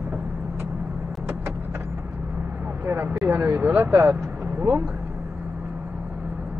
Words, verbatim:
Kérem, pihenőidő letelt, indulunk.